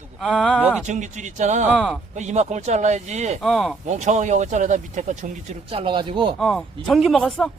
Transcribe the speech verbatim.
아. 여기 전깃줄 있잖아. 어. 이만큼을 잘라야지. 어. 멍청하게 여기 잘라다 밑에 거 전깃줄을 잘라가지고. 어. 전기 먹었어?